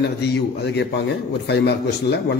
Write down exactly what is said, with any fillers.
energy u அது கேட்பாங்க ஒரு five மார்க் क्वेश्चनல